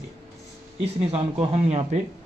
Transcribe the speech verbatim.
इस निशान को हम यहाँ पे